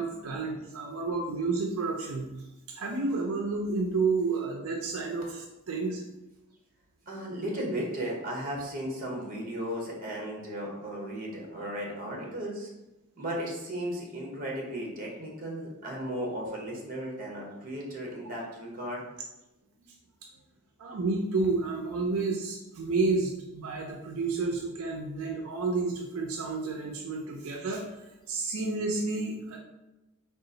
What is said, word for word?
of talent. Uh, what about music production? Have you ever looked into uh, that side of things? A little bit. uh, I have seen some videos and uh, uh, read uh, read articles, but it seems incredibly technical. I'm more of a listener than a creator in that regard. Uh, me too. I'm always amazed by the producers who can blend all these different sounds and instruments together seamlessly. Uh,